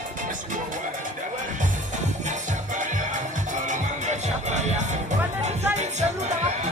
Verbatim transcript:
Chapaya, chapaya, chapaya.